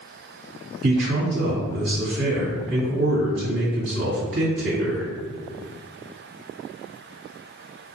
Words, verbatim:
He trumped up this affair in order to make himself dictator.